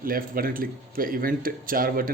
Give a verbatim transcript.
left button click पे event चार button